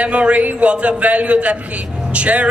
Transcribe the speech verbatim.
Memory was a value that he cherished.